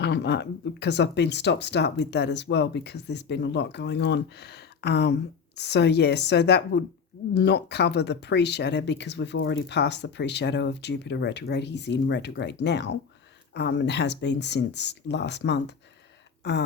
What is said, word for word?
um, uh, because I've been stop-start with that as well because there's been a lot going on. Um, so, yeah, so that would not cover the pre-shadow because we've already passed the pre-shadow of Jupiter retrograde. He's in retrograde now um, and has been since last month.